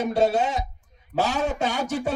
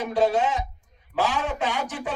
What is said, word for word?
மாவட்ட ஆட்சித்தலைவர்